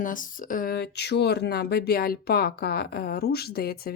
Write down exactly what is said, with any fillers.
У нас е, чорна бебі альпака е, руш, здається,